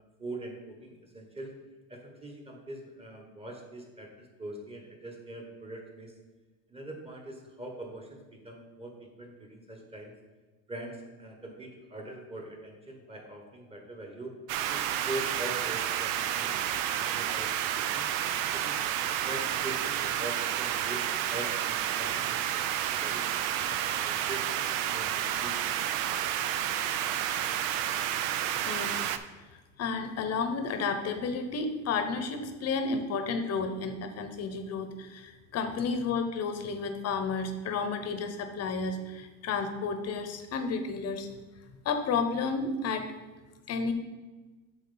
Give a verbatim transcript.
food and cooking essentials. F M C G companies uh, watch these patterns closely and adjust their product mix. Another point is how promotions become more frequent during such times. Brands uh, compete harder for attention by offering better value. This creates less space for companies to improve their position. Cooking plus tasting across different groups helps in companies study and shift their distribution. Yes. And along with adaptability, partnerships play an important role in F M C G growth. Companies work closely with farmers, raw material suppliers, transporters, and retailers. A problem at any